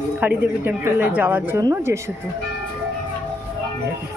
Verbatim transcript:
কালীদেবী টেম্পলে যাওয়ার জন্য যে সেতু।